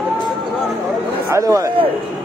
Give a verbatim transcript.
allez ouais.